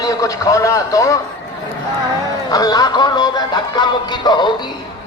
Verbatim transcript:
कुछ खोला तो हम लाखों लोग हैं, धक्का मुक्की तो होगी।